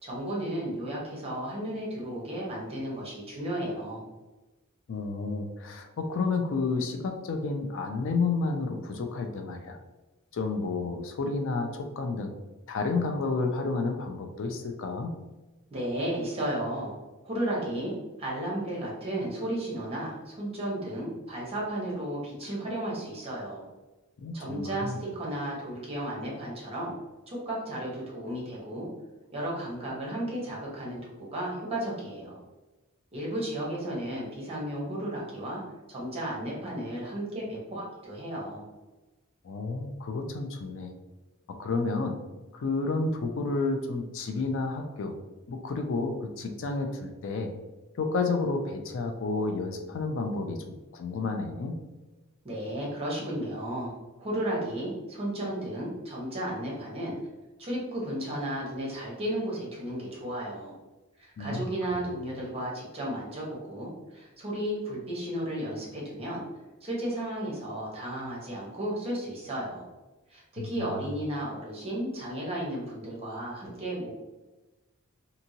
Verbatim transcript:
정보는 요약해서 한눈에 들어오게 만드는 것이 중요해요. 어. 어 그러면 그 시각적인 안내문만으로 부족할 때 말이야. 좀 뭐 소리나 촉감 등 다른 감각을 활용하는 방법도 있을까? 네, 있어요. 호루라기, 알람벨 같은 소리 신호나 손전 등 반사판으로 빛을 활용할 수 있어요. 음 전자 정말? 스티커나 돌기형 안내판처럼 촉각 자료도 도움이 되고 여러 감각을 함께 자극하는 도구가 효과적이에요. 일부 지역에서는 비상용 호루라기와 점자 안내판을 함께 배포하기도 해요. 어 그거 참 좋네. 아 그러면 그런 도구를 좀 집이나 학교 뭐 그리고 그 직장에 둘 때 효과적으로 배치하고 연습하는 방법이 좀 궁금하네. 네, 그러시군요. 호루라기, 손전 등 점자 안내판은 출입구 근처나 눈에 잘 띄는 곳에 두는 게 좋아요. 음 가족이나 그래. 동료들과 직접 만져보고 소리, 불빛 신호를 연습해 두면 실제 상황에서 당황하지 않고 쓸 수 있어요. 특히 음. 어린이나 어르신, 장애가 있는 분들과 함께